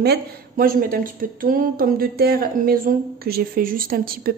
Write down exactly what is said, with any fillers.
Moi je vais mettre un petit peu de thon, pommes de terre maison que j'ai fait juste un petit peu